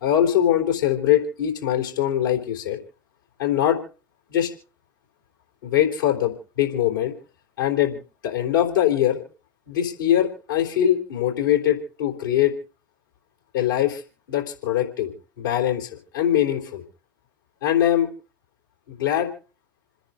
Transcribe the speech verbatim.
I also want to celebrate each milestone, like you said, and not just wait for the big moment. And at the end of the year, this year, I feel motivated to create a life that's productive, balanced, and meaningful. And I am glad